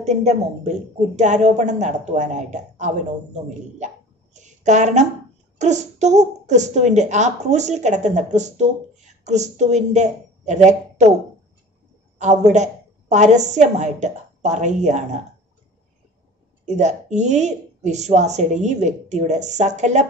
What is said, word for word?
ത്തിൻ്റെ മുമ്പിൽ കുറ്റാരോപണം നടത്തുവാനായിട്ട് അവനൊന്നുമില്ല. കാരണം ക്രിസ്തു ക്രിസ്തുവിൻ്റെ ആ ക്രൂശിൽ കിടക്കുന്ന ക്രിസ്തു ക്രിസ്തുവിൻ്റെ രക്തവും അവിടെ പരസ്യമായിട്ട് പറയുകയാണ്. ഇത് ഈ വിശ്വാസിയുടെ ഈ വ്യക്തിയുടെ സകല